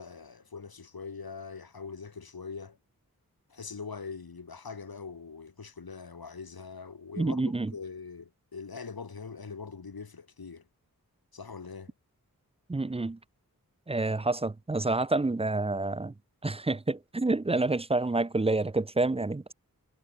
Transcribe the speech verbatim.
فوق نفسه شويه، يحاول يذاكر شويه بحيث اللي هو يبقى حاجه بقى ويخش كلها هو عايزها. م- وبرضه م- آه، الاهلي برضه اهتمام الاهلي برضه دي بيفرق كتير، صح ولا ايه؟ م- م. آه، حصل صراحة. آه، لا، انا ما كنتش فاهم معاك الكلية، انا كنت فاهم يعني